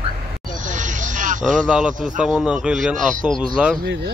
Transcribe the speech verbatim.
Mana davlatimiz tomonidan qo'yilgan avtobuslar